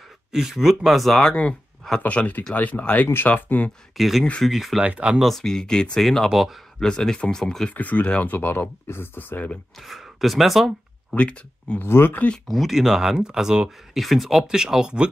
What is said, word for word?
Ich würde mal sagen, hat wahrscheinlich die gleichen Eigenschaften, geringfügig vielleicht anders wie G zehn, aber letztendlich vom, vom Griffgefühl her und so weiter ist es dasselbe. Das Messer liegt wirklich gut in der Hand. Also ich finde es optisch auch wirklich